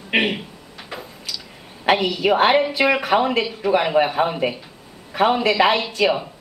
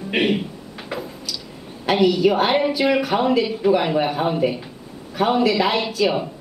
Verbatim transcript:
아니 이 아랫줄 가운데 로 가는 거야. 가운데 가운데 나 있지요?